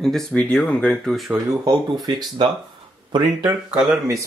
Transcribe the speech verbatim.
In this video, I'm going to show you how to fix the printer color message.